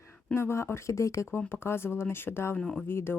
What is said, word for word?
Нова орхідейка, яку вам показувала нещодавно у відео,